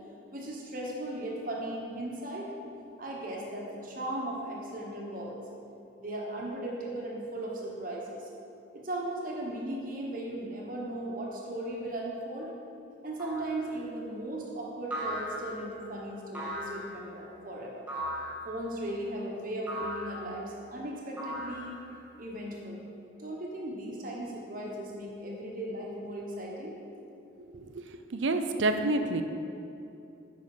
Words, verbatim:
which is stressful yet funny inside. I guess that's the charm of accidental goals. They are unpredictable and full of surprises. It's almost like a mini game where you never know what story will unfold, and sometimes even the most awkward calls turn into funny stories you remember forever. Phones really have a way of making our lives unexpectedly eventful. Don't you think these tiny surprises make everyday life more exciting? Yes, definitely.